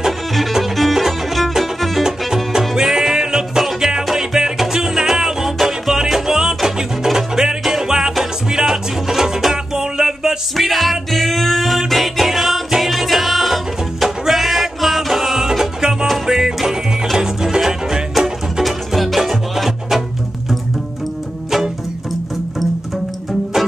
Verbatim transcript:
Well, looking for a gal, well, you better get to now. One for your buddy and one for you. Better get a wife and a sweetheart too, cause the wife won't love you, but the sweetheart do. Dee-dee-dum, dee-dee-dum, rag mama. Come on, baby, let's do that rag.